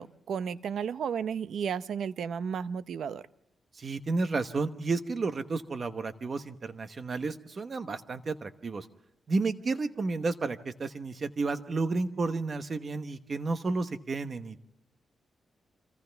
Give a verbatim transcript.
conectan a los jóvenes y hacen el tema más motivador. Sí, tienes razón, y es que los retos colaborativos internacionales suenan bastante atractivos. Dime, ¿qué recomiendas para que estas iniciativas logren coordinarse bien y que no solo se queden en it?